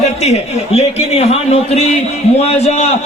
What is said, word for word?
करती है, लेकिन यहाँ नौकरी, मुआवजा